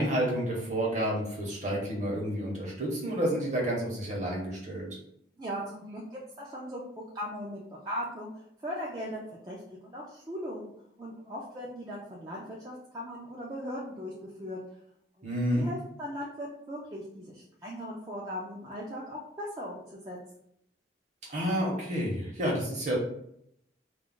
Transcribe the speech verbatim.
Einhaltung der Vorgaben fürs Stallklima irgendwie unterstützen oder sind die da ganz auf sich allein gestellt? Ja, zum Glück gibt es da schon so Programme mit Beratung, Fördergeldern für Technik und auch Schulungen. Und oft werden die dann von Landwirtschaftskammern oder Behörden durchgeführt. Und die Mhm. helfen dann Landwirten wirklich, diese strengeren Vorgaben im Alltag auch besser umzusetzen. Ah, okay. Ja, das ist ja